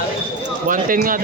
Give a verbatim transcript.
one ten nga